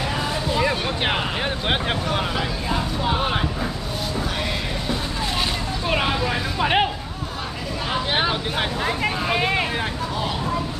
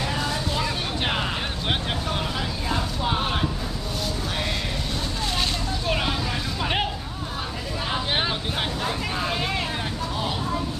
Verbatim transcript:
不要再过来，过来，过来，过来，能快点！靠近来，靠近，靠近来。